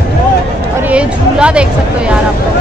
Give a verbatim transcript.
और ये झूला देख सकते हो यार आप लोग।